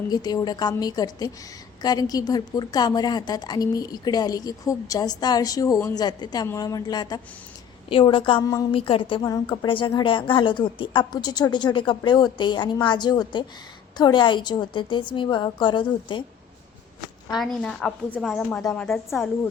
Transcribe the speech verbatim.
घेते एवढं काम मी करते, कारण की भरपूर कामं राहतात आणि मी इकडे आली की खूप जास्त आळशी होऊन जाते. त्यामुळे म्हटलं आता एवढं काम मग मी करते, म्हणून कपड्याच्या घड्या घालत होती. आपूचे छोटे छोटे कपडे होते आणि माझे होते, थोडे आईचे होते, तेच मी करत होते. आणि ना आपूचं माझा मधामधात चालू होतं